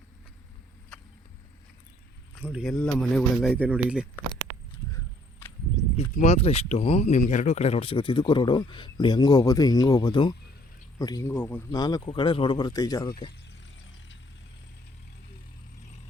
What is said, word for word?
ನೋಡಿ ಎಲ್ಲ ಮನೆಗಳೆಲ್ಲ ಐತೆ ನೋಡಿ ಇಲ್ಲಿ. ಇದು ಮಾತ್ರ ಇಷ್ಟು ನಿಮ್ಗೆ ಎರಡೂ ಕಡೆ ರೋಡ್ ಸಿಗುತ್ತೆ. ಇದಕ್ಕೂ ರೋಡು ನೋಡಿ, ಹೆಂಗೆ ಹೋಗ್ಬೋದು ಹಿಂಗೆ ಹೋಗ್ಬೋದು ನೋಡಿ, ಹಿಂಗೆ ಹೋಗ್ಬೋದು. ನಾಲ್ಕು ಕಡೆ ರೋಡ್ ಬರುತ್ತೆ ಈ ಜಾಗಕ್ಕೆ.